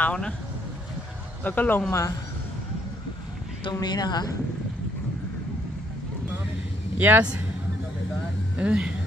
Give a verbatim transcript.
เอานะแล้วก็ลงมาตรงนี้นะคะ yes